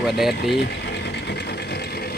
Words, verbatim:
ว่าแดดดี